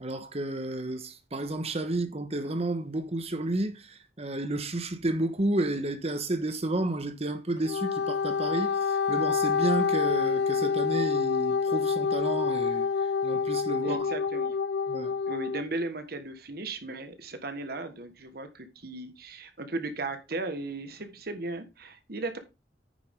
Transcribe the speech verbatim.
Alors que, par exemple, Xavi comptait vraiment beaucoup sur lui. Euh, il le chouchoutait beaucoup et il a été assez décevant. Moi, j'étais un peu déçu qu'il parte à Paris. Mais bon, c'est bien que, que cette année, il prouve son talent et, et on puisse le voir. Exactement. Voilà. Oui, Dembélé manquait de finish, mais cette année-là, donc, je vois que qui un peu de caractère et c'est, c'est bien. Il est